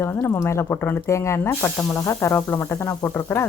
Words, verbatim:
இதை வந்து நம்ம மேலே போட்டுறணும். தேங்காய் எண்ணெய், பட்டை மிளகா, கருவேப்பிலை மட்டும் தான் நான் போட்டிருக்கிறேன்.